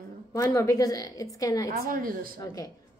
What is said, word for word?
One more because it's kind of. I want to do this. Okay.